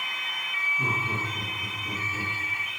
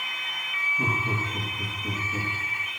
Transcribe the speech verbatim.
(no speech)